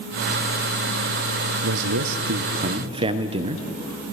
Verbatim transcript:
Was this the fun family dinner?